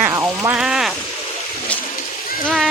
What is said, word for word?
หนาวมาก